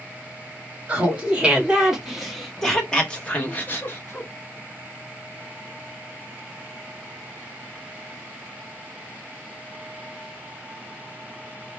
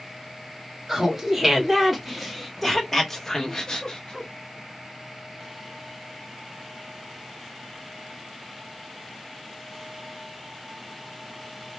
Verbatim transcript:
Oh, yeah, that, that, that's funny.